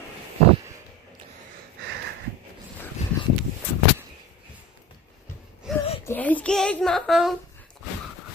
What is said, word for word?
There's kids, Mom.